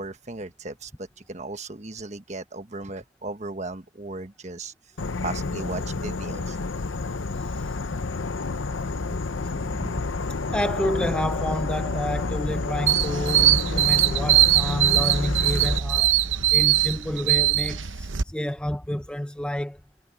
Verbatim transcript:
your fingertips, but you can also easily get over- overwhelmed or just possibly watch videos. Absolutely have found that actively trying to implement what I'm learning even uh, in simple way makes a hug difference. Like